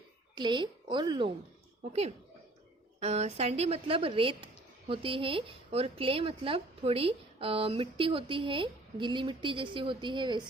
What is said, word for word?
Clay और लोम। Okay, Sandy मतलब रेत होती है और क्ले मतलब थोड़ी आ, मिट्टी होती है, गीली मिट्टी जैसी होती है वैसी